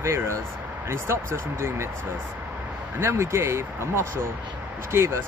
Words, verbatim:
and he stops us from doing mitzvahs. And then we gave a mashal which gave us